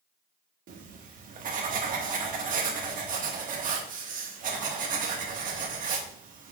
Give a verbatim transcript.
(no speech)